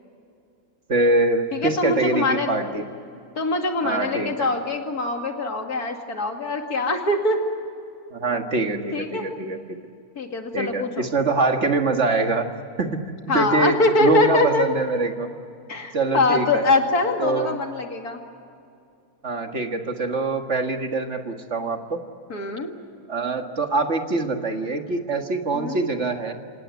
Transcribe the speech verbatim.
फिर ठीक है, किस तुम मुझे कैटेगरी की घुमाने पार्टी? तुम मुझे हाँ घुमाने लेके ठीक है। जाओगे, घुमाओगे फिराओगे, ऐश कराओगे, और क्या। हाँ ठीक है ठीक है ठीक है। ठीक है ठीक है ठीक है। ठीक है, तो चलो ठीक है, पूछो। इसमें तो हार के भी मजा आएगा हाँ। क्योंकि घूमना पसंद है मेरे को। चलो हाँ तो ठीक है। अच्छा है ना, तो दोनों का मन लगेगा। हाँ ठीक है, तो चलो पहली रिडल मैं पूछता हूँ आपको। हम्म। अ, तो आप एक चीज बताइए कि ऐसी कौन हम्म। सी जगह है